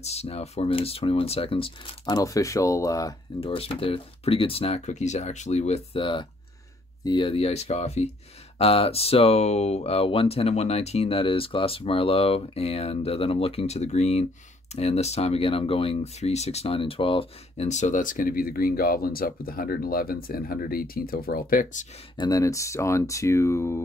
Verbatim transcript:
It's now four minutes, twenty-one seconds. Unofficial uh, endorsement there. Pretty good snack cookies, actually, with uh, the, uh, the iced coffee. Uh, so uh, one ten and one nineteen, that is glass of Merlot. And uh, then I'm looking to the green. And this time, again, I'm going three, six, nine, and twelve. And so that's going to be the Green Goblins up with the one hundred eleventh and one hundred eighteenth overall picks. And then it's on to